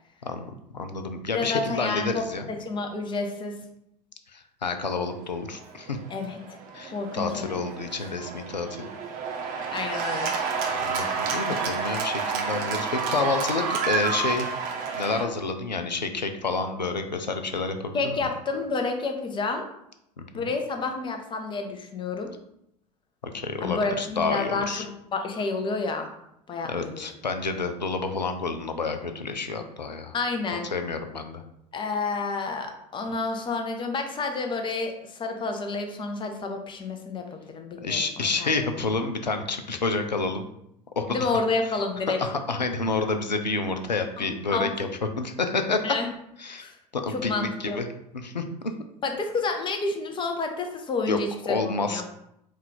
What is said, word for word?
Anladım, anladım. Ya bir Ya zaten şekilde yani hallederiz toplu ya. taşıma ücretsiz. Ha, kalabalık da olur. Evet. Korkunç Tatil yani. olduğu için, resmi tatil. Aynen öyle. Anladım. İyi bakalım ya, bir şekilde hallederiz. Peki kahvaltılık e, şey neler hazırladın? Yani şey kek falan, börek vesaire bir şeyler yapabildin Kek mi? yaptım, börek yapacağım. Hı hı. Böreği sabah mı yapsam diye düşünüyorum. Okey, Hani börek olabilir. çünkü Daha iyi biraz daha olur. çok ba- şey oluyor ya. Bayatlayınca. Evet, bence de dolaba falan koyduğunda bayağı kötüleşiyor hatta ya. Çok Aynen. sevmiyorum ben de. Ee, ondan sonra diyorum belki sadece böyle sarıp hazırlayıp sonra sadece sabah pişirmesini de yapabilirim. Bilmiyorum İş, ona şey karar vereceğim. yapalım, bir tane tüplü ocak alalım. Değil mi? Orada Orada yapalım direkt. aynen, orada bize bir yumurta yap, bir börek Alt. yap orada. Evet. Tamam, Çok piknik gibi. mantıklı. Patates kızartmayı düşündüm sonra patates de soğuyunca hiç Yok, güzel olmaz. olmuyor.